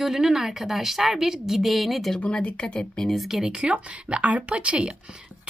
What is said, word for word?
Gölü'nün arkadaşlar bir gideyenidir. Buna dikkat etmeniz gerekiyor. Ve arpa çayı